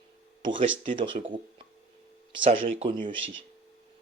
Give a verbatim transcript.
pour rester dans ce groupe. Ça, j'ai connu aussi.